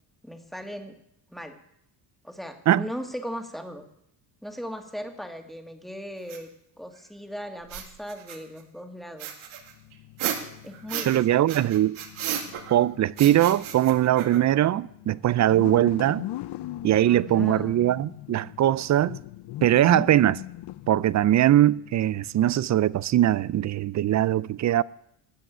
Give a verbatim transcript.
me salen mal. O sea, Ah, no sé cómo hacerlo. No sé cómo hacer para que me quede cocida la masa de los dos lados. Es muy yo lo que difícil. hago es el- pon- les tiro, pongo de un lado primero, después la doy vuelta y ahí le pongo Ajá. arriba las cosas, pero es apenas, porque también eh, si no se sobrecocina de- de- del lado que queda.